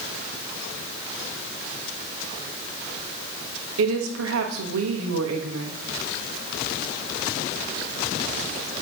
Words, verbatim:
It is perhaps we who are ignorant.